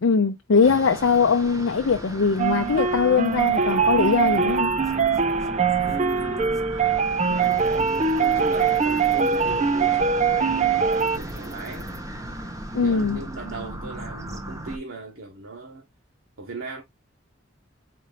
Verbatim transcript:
Ừ. Lý do tại sao ông nhảy việc là vì ngoài cái việc tăng lương ra thì còn có lý do gì nữa không? Tôi thấy nó không thoải mái. Nhớ Ừ. những đợt đầu tôi làm một công ty mà kiểu nó ở Việt Nam,